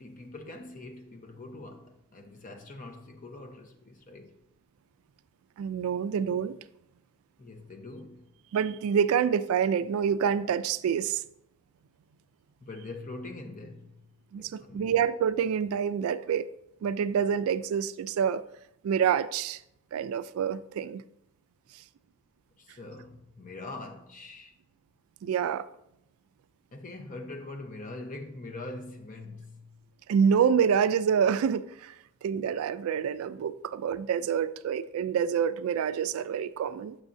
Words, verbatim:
Pe- People can see it. People go to uh, uh, these astronauts. They go to outer space, right? And no, they don't. Yes, they do. But they can't define it. No, you can't touch space. But they're floating in there. Like So we are um, floating in time that way, but it doesn't exist. It's a mirage kind of a thing. it's a mirage. Yeah. I think I heard that word mirage. Like mirage cements. And no, mirage is a thing that I've read in a book about desert. Like in desert, mirages are very common.